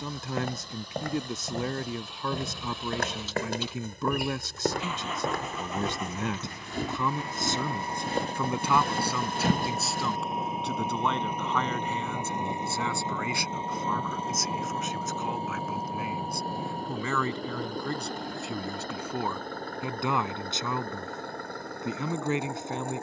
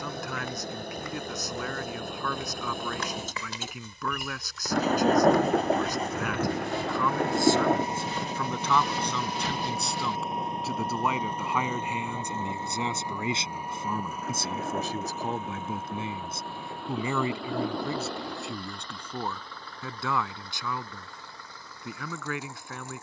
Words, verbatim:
sometimes impeded the celerity of harvest operations by making burlesque speeches, worse than that, comic sermons, from the top of some tempting stump, to the delight of the hired hands and the exasperation of the farmer, Nancy, for she was called by both names, who married Aaron Grigsby a few years before, had died in childbirth. The emigrating family